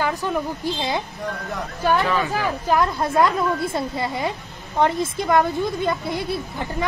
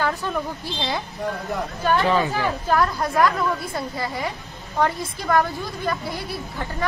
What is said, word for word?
चार सौ लोगों की है, चार हजार चार हजार लोगों की संख्या है और इसके बावजूद भी आप कहिए कि घटना